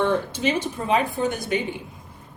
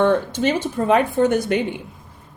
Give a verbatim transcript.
to be able to provide for this baby.